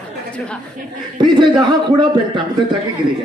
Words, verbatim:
पीछे जहाँ कूड़ा फेंकता उधर जाके गिरेगा।